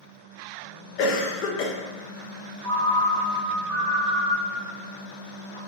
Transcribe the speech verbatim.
(no speech)